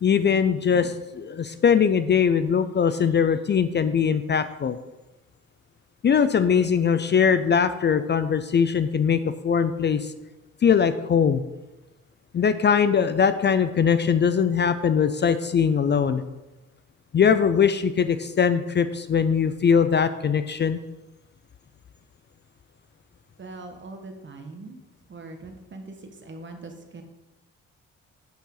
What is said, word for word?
Even just spending a day with locals and their routine can be impactful. You know, it's amazing how shared laughter or conversation can make a foreign place feel like home. And that kind of, that kind of connection doesn't happen with sightseeing alone. You ever wish you could extend trips when you feel that connection? Well, all the time. For twenty twenty-six, I want to skip